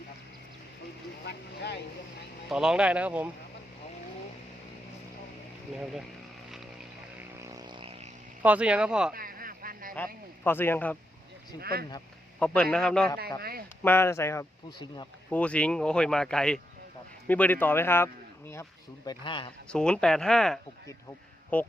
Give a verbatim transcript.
ต่อรองได้นะครับผมนี่ครับเนี่ยพ่อซื้อยังครับพ่อครับพ่อซื้อยังครับซื้อเปิ้ลครับพอเปิ้ลนะครับเนาะมาจะใส่ครับผู้สิงครับผู้สิงโอ้ยมาไกลมีเบอร์ติดต่อไหมครับมีครับศูนย์แปดห้าครับศูนย์แปดห้าหกเจ็ดหกหก